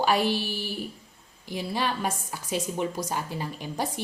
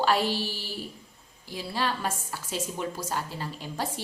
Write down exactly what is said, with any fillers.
ay yun nga, mas accessible po sa atin ng embassy.